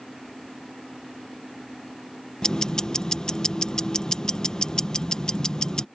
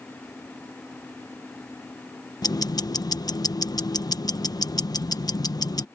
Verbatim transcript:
(no speech)